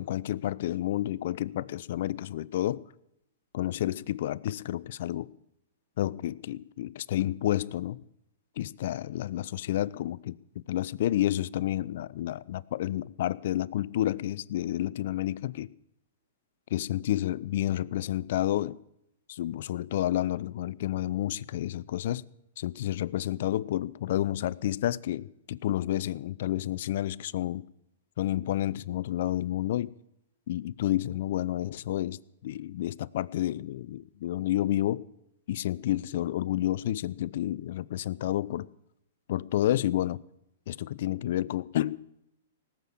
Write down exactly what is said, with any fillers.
en cualquier parte del mundo y cualquier parte de Sudamérica sobre todo, conocer este tipo de artistas creo que es algo, algo que, que, que está impuesto, ¿no? Que está la, la sociedad como que, que te lo hace ver y eso es también la, la, la, la parte de la cultura que es de, de Latinoamérica que, que sentirse bien representado, sobre todo hablando con el tema de música y esas cosas, sentirse representado por, por algunos artistas que, que tú los ves en, tal vez en escenarios que son, son imponentes en otro lado del mundo y, y, y tú dices, no, bueno, eso es de, de esta parte de, de, de donde yo vivo y sentirse orgulloso y sentirte representado por, por todo eso y bueno, esto que tiene que ver con,